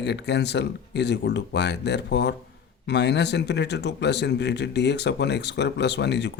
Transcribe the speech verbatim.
get cancelled is equal to pi. Therefore minus infinity to plus infinity dx upon x square plus one is equal